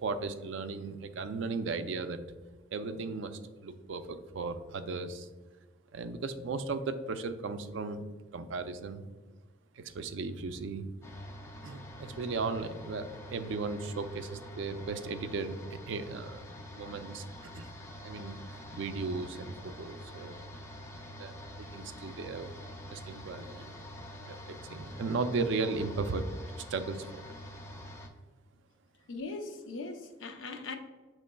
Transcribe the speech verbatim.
what is learning, like unlearning the idea that everything must look perfect for others. And because most of that pressure comes from comparison, especially if you see, especially online where everyone showcases their best edited uh, moments, I mean videos and photos, uh, the editing skill they have just equal flexing and not their real imperfect struggles. Yes, yes, and,